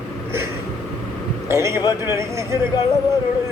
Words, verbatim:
എനിക്ക് പറ്റില്ല, എനിക്ക് ഇങ്ങനെ കള്ളന്മാരോട്